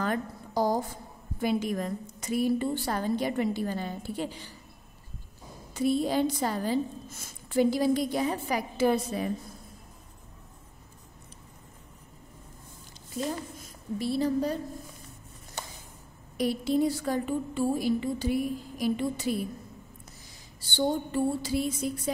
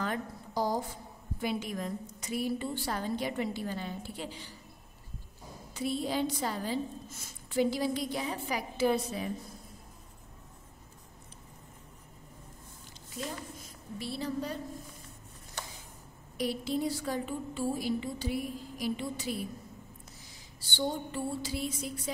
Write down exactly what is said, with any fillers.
आठ of twenty one, three into seven क्या twenty one आया, ठीक है। Three and seven twenty one के क्या है फैक्टर्स हैं, clear. B number eighteen is equal to two into three into three, so to three six